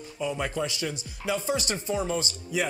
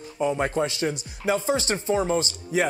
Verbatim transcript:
all my questions. Now, first and foremost, yes.